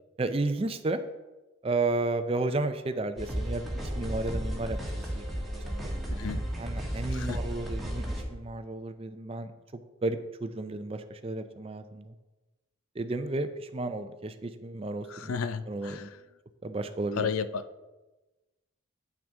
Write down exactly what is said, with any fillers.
Ya, ilginçti. Eee, ve hocam hep şey derdi, "Ya, seni ya iç mimar ya da mimar yapacağız." diye. Ben de "Ne mimar olur?" dedim, "Ne iç mimarlığı olur?" dedim. "Ben çok garip bir çocuğum." dedim. "Başka şeyler yapacağım hayatımda." Dedim ve pişman oldum. Keşke iç mimar olsaydım, iç mimar olaydım. Çok daha başka olabilirdi. Parayı yapa